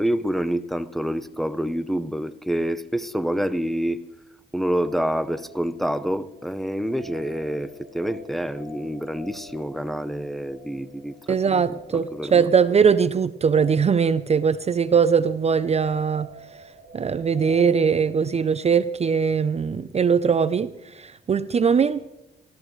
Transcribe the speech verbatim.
Io pure ogni tanto lo riscopro YouTube perché spesso magari uno lo dà per scontato e invece effettivamente è un grandissimo canale di, di intrattenimento anche Esatto, per cioè me. davvero di tutto praticamente, qualsiasi cosa tu voglia eh, vedere, così lo cerchi e, e lo trovi. Ultimamente